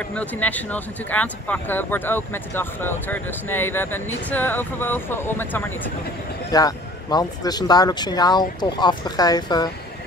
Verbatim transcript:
multinationals natuurlijk aan te pakken wordt ook met de dag groter. Dus nee, we hebben niet uh, overwogen om het dan maar niet te doen. Ja, want het is een duidelijk signaal toch afgegeven